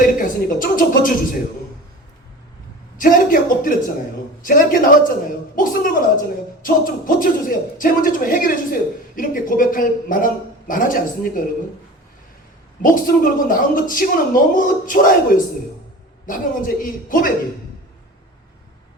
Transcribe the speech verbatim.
이렇게 했으니까 좀 좀 거쳐주세요. 제가 이렇게 엎드렸잖아요. 제가 이렇게 나왔잖아요. 목숨 걸고 나왔잖아요. 저 좀 고쳐주세요. 제 문제 좀 해결해주세요. 이렇게 고백할 만한, 만하지 않습니까, 여러분? 목숨 걸고 나온 것 치고는 너무 초라해 보였어요. 나병 환자의 이 고백이.